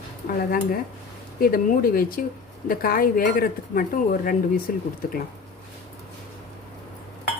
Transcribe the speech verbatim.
அவ்வளோதாங்க. இதை மூடி வச்சு இந்த காய் வேகிறதுக்கு மட்டும் ஒரு ரெண்டு விசில் கொடுத்துக்கலாம்.